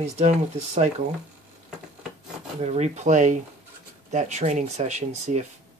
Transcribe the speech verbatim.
He's done with this cycle. I'm going to replay that training session, see if